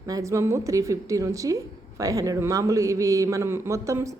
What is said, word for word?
maximum three fifty నుంచి five hundred మామూలు ఇవి మనం మొత్తం